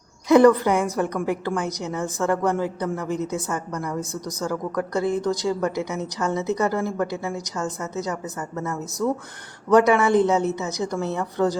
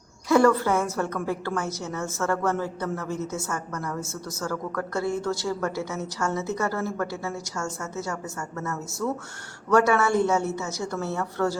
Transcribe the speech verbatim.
Hello friends, welcome back to my channel. સરગવાનું એકદમ નવી રીતે શાક બનાવીશું. તો સરગવો કટ કરી લીધો છે. બટેટાની છાલ નથી કાઢવાની, બટેટાની છાલ સાથે જ આપણે શાક બનાવીશું. વટાણા લીલા લીધા છે, તો મેં અહીંયા ફ્રોઝન